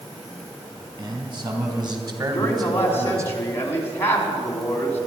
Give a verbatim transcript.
And some of his experiments. During the last century, at least half of the wars